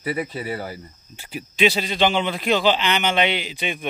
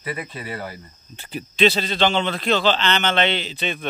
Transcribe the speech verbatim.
त्यतै खेदेर होइन त्यसरी चाहिँ जङ्गलमा त के हो आमालाई चाहिँ